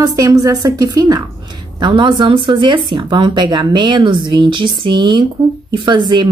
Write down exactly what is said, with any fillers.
nós temos essa aqui final. Então, nós vamos fazer assim, ó, vamos pegar menos vinte e cinco e fazer